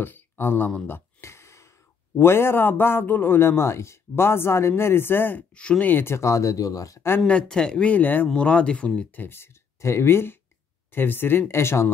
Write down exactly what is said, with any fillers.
anlamında. Ve yara ba'dul ulemâi, bazı alimler ise şunu itikad ediyorlar. Enne te'vile muradifun lit tefsir. Tevil tefsirin eş anlamı.